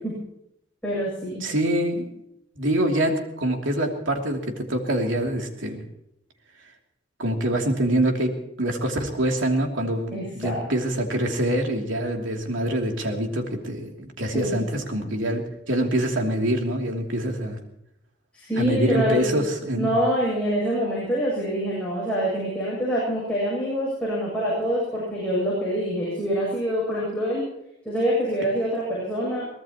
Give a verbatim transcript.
Pero sí, Sí, digo, ya como que es la parte de que te toca de ya, este, como que vas entendiendo que las cosas cuestan, ¿no? Cuando ya exacto. empiezas a crecer y ya desmadre de chavito que te, que hacías antes, Sí, como que ya, ya lo empiezas a medir, ¿no? Ya lo empiezas a, a sí, medir en real, pesos, no, en... en, en ese momento yo sí dije, no, o sea, definitivamente, o sea, como que hay amigos, pero no para todos, porque yo lo que dije, si hubiera sido, por ejemplo, él, yo sabía que si hubiera sido otra persona,